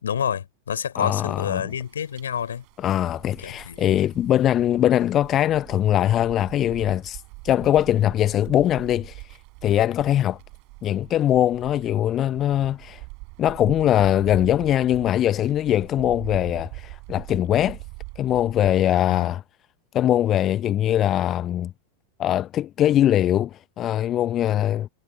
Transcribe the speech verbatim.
Đúng rồi, nó sẽ có sự ờ, À, liên kết với nhau đấy. à, ok. Thì bên anh bên anh có cái nó thuận lợi hơn là ví dụ như là trong cái quá trình học giả sử bốn năm đi, thì anh có thể học những cái môn nó ví dụ nó nó nó cũng là gần giống nhau, nhưng mà giờ sử nó về cái môn về à, lập trình web, cái môn về à, cái môn về ví dụ như là ờ, thiết kế dữ liệu, ờ, cái môn à,